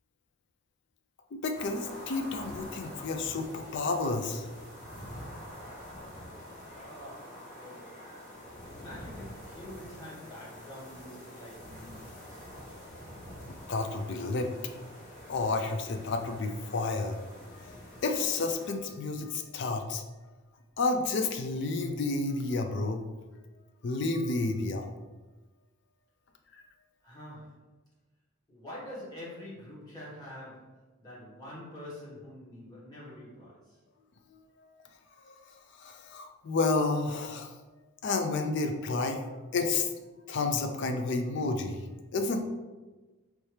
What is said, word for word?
Because deep down we think we have superpowers. That would be lit. Or I should say that would be fire. If suspense music starts, I'll just leave the area, bro. Leave the area. Huh. Why does every group chat have that one person who never, never replies? Well, and when they reply, it's thumbs up kind of emoji, isn't?